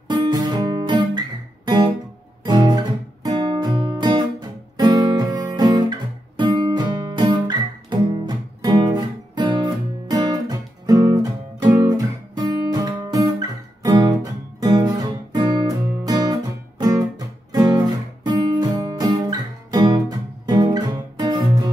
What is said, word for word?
(no speech)